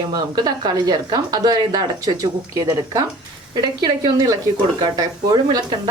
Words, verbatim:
നമുക്ക് തക്കാളി ചേർക്കാം. അതുവരെ ഇത് അടച്ചു വെച്ച് കുക്ക് ചെയ്തെടുക്കാം. ഇടയ്ക്കിടയ്ക്ക് ഒന്ന് ഇളക്കി കൊടുക്കാം കേട്ടോ. എപ്പോഴും ഇളക്കണ്ട,